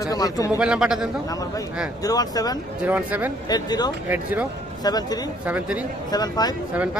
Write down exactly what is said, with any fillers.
একটু মোবাইল নাম্বারটা দেন তো। নাম্বার ভাই হ্যাঁ zero one seven zero one seven eight zero eight zero seven three seven three seven five seven five